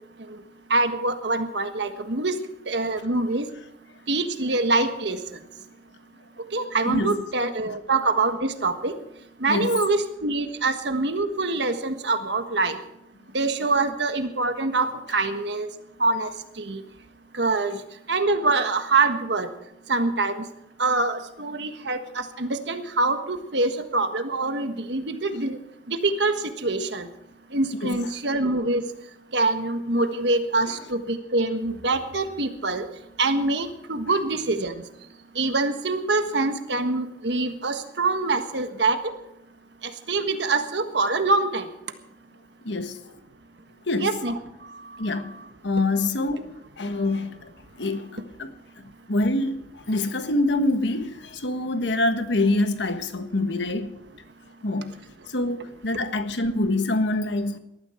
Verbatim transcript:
um, at o- one point, like uh, movies uh, movies teach li- life lessons. Okay, I want to Yes. tell, uh, talk about this topic. Many Yes. movies teach us some meaningful lessons about life. They show us the importance of kindness, honesty, courage, and uh, wo- hard work. Sometimes a story helps us understand how to face a problem or deal with the di- difficult situation. Yes. Inspirational movies can motivate us to become better people and make good decisions. Even simple sense can leave a strong message that stay with us for a long time. Yes. Yes, Yes. Nick. Yeah. Uh, so, uh, i- while discussing the movie, so there are the various types of movie, right? Oh, so there's the action movie. Someone likes